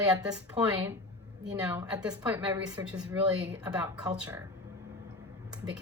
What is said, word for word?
At this point, you know, at this point, my research is really about culture.